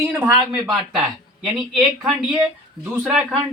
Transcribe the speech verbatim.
तीन भाग में बांटता है, यानी एक खंड ये, दूसरा खंड